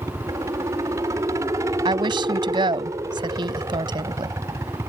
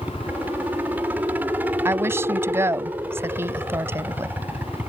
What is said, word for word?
"I wish you to go," said he authoritatively.